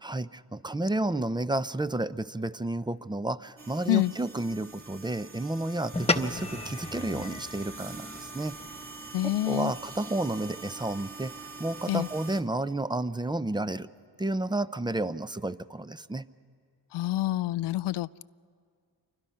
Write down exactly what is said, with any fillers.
はい、まあカメレオンの目がそれぞれ別々に動くのは、周りをうん。広く見ることで獲物や敵にすぐ気づけるようにしているからなんですね。えあとはえ、片方の目で餌を見て、もうええ。片方で周りの安全を見られるっていうのがカメレオンのすごいところですね。ああ、なるほど。